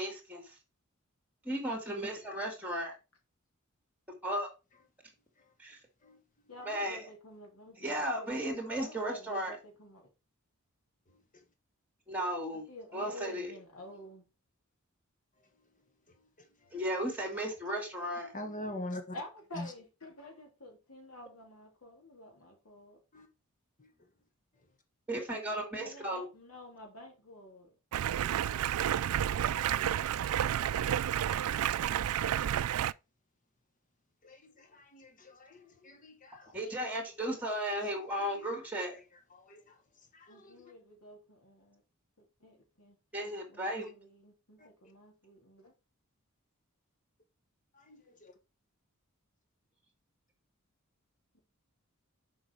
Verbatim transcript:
Mexicans. He going to the Mexican restaurant. The fuck? Yeah, man. Yeah, but in the Mexican restaurant. No, we won't say that. Yeah, we say Mexican restaurant. Hello, wonderful. I would say, I just took ten dollars on my card. What about my card? If I go to Mexico. No, my bank card. He just introduced her in his um, group chat. That's his baby.